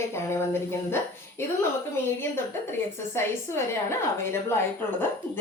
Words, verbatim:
ാണ് വന്നിരിക്കുന്നത്. ഇതും നമുക്ക് മീഡിയം തൊട്ട് ത്രീ എക്സ് സൈസ് വരെയാണ് അവൈലബിൾ ആയിട്ടുള്ളത്.